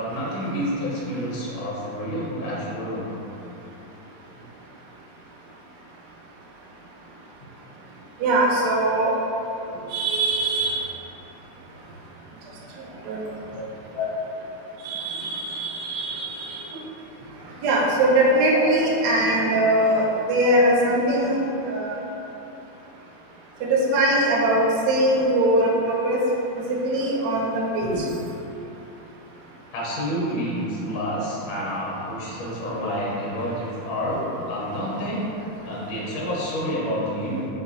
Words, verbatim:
Nothing beats the experience of a real natural world. Yeah, so yeah, so definitely, and uh, there is something uh, satisfying about seeing your progress physically on the page. Absolutely, plus uh, posters are like a collective art. I'm not them, and they tell a story about you.